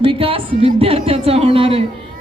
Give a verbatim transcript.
विकास विद्यार्थ्याचा होणार आहे।